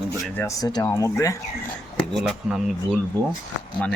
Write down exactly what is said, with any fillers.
করে যে আছে এটা আমার মধ্যে এগুলো এখন আমি বলবো মানে